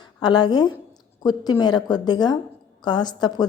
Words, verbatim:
అలాగే కొత్తిమీర కొద్దిగా, కాస్త పుదీనా